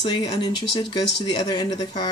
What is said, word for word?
and interested goes to the other end of the car.